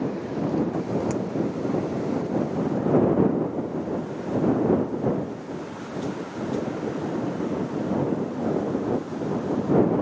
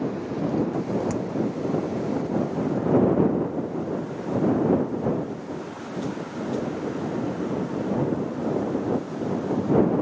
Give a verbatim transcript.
(no speech)